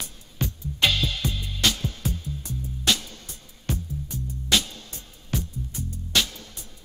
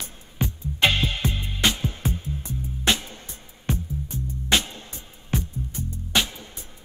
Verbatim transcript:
(no speech)